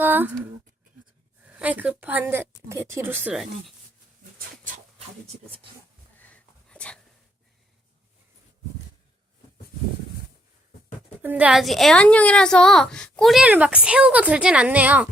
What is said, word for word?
어? 아니 그 반대 그 뒤로 쓸어야 돼. 다리 집에서 풀어. 자. 근데 아직 애완용이라서 꼬리를 막 세우고 들진 않네요.